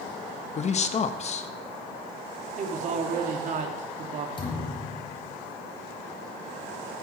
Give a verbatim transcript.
But he stops. It was already night.